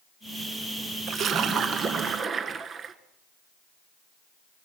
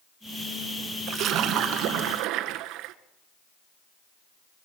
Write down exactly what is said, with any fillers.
(no speech)